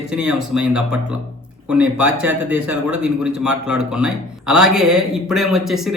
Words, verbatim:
చర్చనీయాంశమైంది అప్పట్లో. కొన్ని పాశ్చాత్య దేశాలు కూడా దీని గురించి మాట్లాడుకున్నాయి. అలాగే ఇప్పుడేమొచ్చేసి